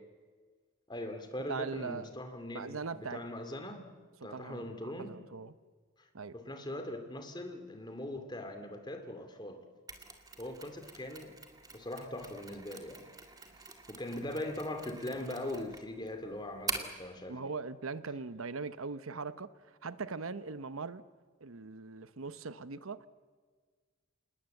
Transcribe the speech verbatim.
ايوه السبايرو بتاع ده كان مستوحى منين؟ المأذنة بتاع بتاعت المأذنة بتاعت أحمد سلطان أحمد المنطلون. الطول. أيوه. وفي نفس الوقت بتمثل النمو بتاع النباتات والأطفال، فهو الكونسيبت كان بصراحة تحفة بالنسبة لي يعني. وكان ده باين طبعا في البلان بقى والفريجيهات اللي هو عملها، انت شايف ما هو ايه؟ البلان كان دايناميك قوي، في حركة، حتى كمان الممر اللي في نص الحديقة